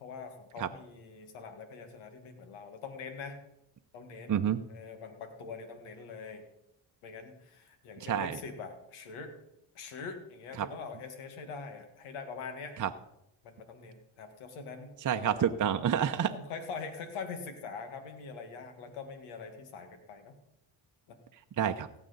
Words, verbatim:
ราะว่าของเขามีครับสระและพยัญชนะที่ไม่เหมือนเราเราต้องเน้นนะต้องเน้นอือฮึเออบางบางตัวเนี่ยต้องเน้นเลยไม่งั้นอย่างอย่างใช่เลขสิบอะ十十อย่างเงี้ยครับมันต้องเอา เอส เอช ให้ได้อะให้ได้ประมาณเนี้ยครับมันมันต้องเน้นครับเพราะฉะนั้นใช่ครับถูกต้อง ต้องค่อยๆค่อยๆไปศึกษาครับไม่มีอะไรยากแล้วก็ไม่มีอะไรที่สายเกินไปเนาะนะได้ครับ